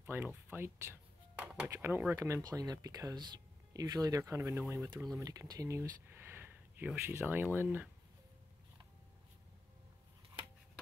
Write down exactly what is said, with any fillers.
Final Fight, which I don't recommend playing that because usually they're kind of annoying with their limited continues. Yoshi's Island.